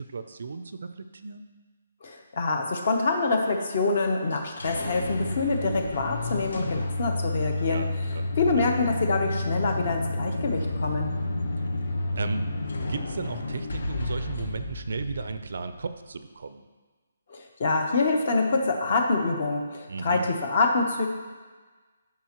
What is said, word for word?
Situation zu reflektieren? Ja, also spontane Reflexionen nach Stress helfen, Gefühle direkt wahrzunehmen und gelassener zu reagieren. Viele merken, dass sie dadurch schneller wieder ins Gleichgewicht kommen. Ähm, Gibt es denn auch Techniken, um solchen Momenten schnell wieder einen klaren Kopf zu bekommen? Ja, hier hilft eine kurze Atemübung. Drei Mhm. tiefe Atemzüge